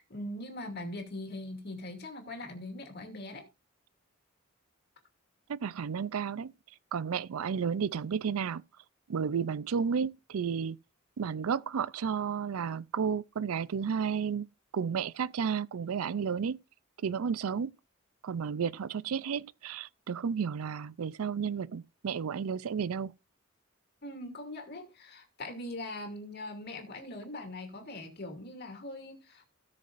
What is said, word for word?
Ừ, nhưng mà bản Việt thì thì thấy chắc là quay lại với mẹ của anh bé đấy. Chắc là khả năng cao đấy. Còn mẹ của anh lớn thì chẳng biết thế nào. Bởi vì bản chung ấy thì bản gốc họ cho là cô con gái thứ hai cùng mẹ khác cha cùng với cả anh lớn ấy thì vẫn còn sống. Còn bản Việt họ cho chết hết. Tớ không hiểu là về sau nhân vật mẹ của anh lớn sẽ về đâu. Ừ, công nhận đấy. Tại vì là ờ, mẹ của anh lớn bản này có vẻ kiểu như là hơi